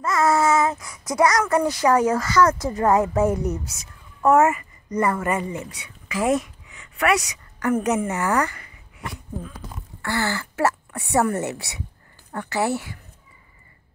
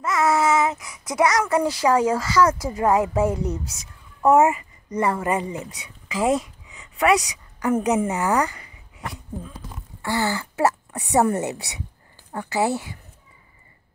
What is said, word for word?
Back! Today I'm going to show you how to dry bay leaves or laurel leaves. Okay? First, I'm gonna uh, pluck some leaves. Okay?